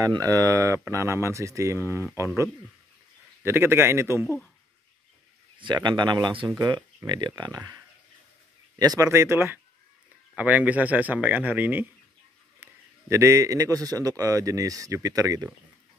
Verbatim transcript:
Dan eh, penanaman sistem on root. Jadi ketika ini tumbuh, saya akan tanam langsung ke media tanah. Ya seperti itulah apa yang bisa saya sampaikan hari ini. Jadi ini khusus untuk eh, jenis Jupiter gitu.